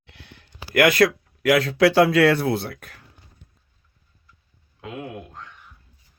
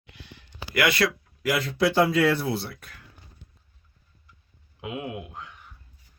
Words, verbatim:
Ja się, ja się pytam, gdzie jest wózek. Uuu.